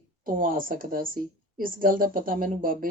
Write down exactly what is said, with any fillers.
ਤੋਂ ਆ ਸਕਦਾ ਸੀ। ਇਸ ਗੱਲ ਦਾ ਪਤਾ ਮੈਨੂੰ ਬਾਬੇ